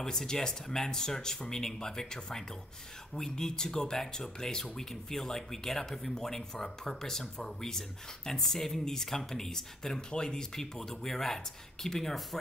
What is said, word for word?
I would suggest A Man's Search for Meaning by Viktor Frankl. We need to go back to a place where we can feel like we get up every morning for a purpose and for a reason. And saving these companies that employ these people that we're at, keeping our